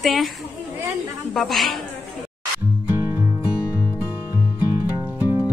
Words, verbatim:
हैं, bye bye.